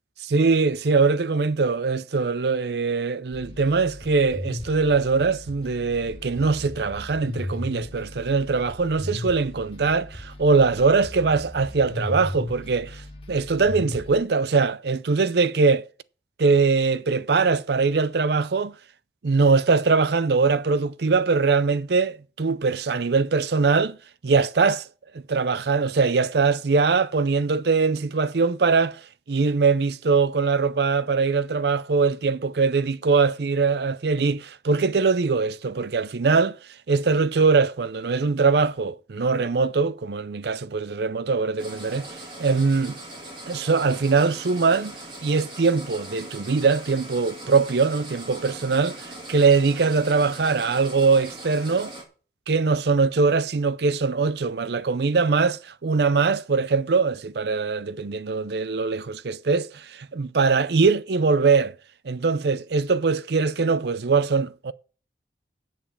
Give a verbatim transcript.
Sí, sí, ahora te comento esto. Lo- eh, el tema es que esto de las horas de, que no se trabajan, entre comillas, pero estás en el trabajo, no se suelen contar, o las horas que vas hacia el trabajo, porque esto también se cuenta. O sea, eh, tú desde que te preparas para ir al trabajo, no estás trabajando hora productiva, pero realmente tú pers- a nivel personal ya estás trabajando, o sea, ya estás ya poniéndote en situación para irme visto con la ropa para ir al trabajo, el tiempo que dedico hacia ir a- hacia allí. ¿Por qué te lo digo esto? Porque al final, estas ocho horas, cuando no es un trabajo no remoto, como en mi caso pues es remoto, ahora te comentaré, em, so- al final suman y es tiempo de tu vida, tiempo propio, ¿no? Tiempo personal, que le dedicas a trabajar a algo externo. Que no son ocho horas, sino que son ocho más la comida, más una más, por ejemplo, así para, dependiendo de lo lejos que estés, para ir y volver. Entonces, esto pues quieres que no, pues igual son